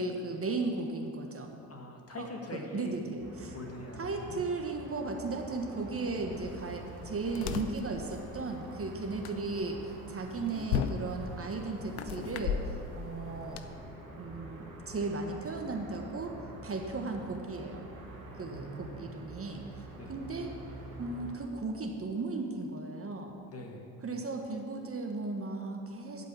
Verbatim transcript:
그 메인곡인 거죠. 아, 타이틀 트랙. 네네네. 타이틀인 거 같은데 하여튼 거기에 이제 가, 제일 인기가 있었던 그 걔네들이 자기네 그런 아이덴티티를 어, 음, 제일 많이 표현한다고 발표한 곡이에요. 그 곡 이름이. 근데 음, 그 곡이 너무 인기인 거예요. 네. 그래서 빌보드에 뭐 막 계속